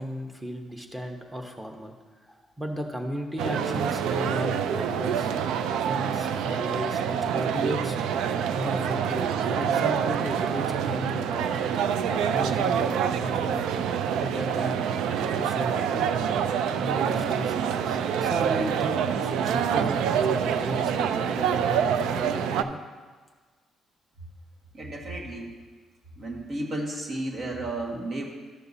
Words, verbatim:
feel distant or formal. But the community actions like parties, events, rallies, creates conflict. For example, the village community organizes annual fairs where they plan social activities, build spaces, celebrate festivals, and celebrate Yeah, definitely. When people see their uh, neigh-